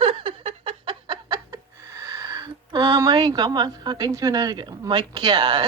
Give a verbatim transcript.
Oh my god, I'm talking to another, my cat.